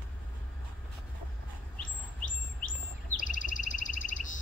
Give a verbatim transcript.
(no speech)